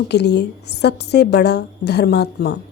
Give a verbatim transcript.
के लिए सबसे बड़ा धर्मात्मा।